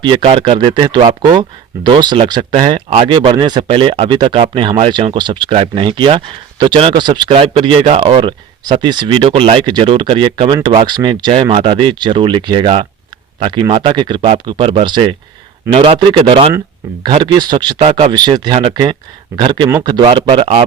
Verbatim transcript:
ये कार्य कर देते हैं तो आपको दोष लग सकता है। आगे बढ़ने से पहले अभी तक आपने हमारे चैनल को सब्सक्राइब नहीं किया तो चैनल को सब्सक्राइब करिएगा और साथ ही इस वीडियो को लाइक जरूर करिए। कमेंट बॉक्स में जय माता दी जरूर लिखिएगा ताकि माता की कृपा आपके ऊपर बरसे। नवरात्रि के दौरान घर की स्वच्छता का विशेष ध्यान रखें। घर के मुख्य द्वार पर आप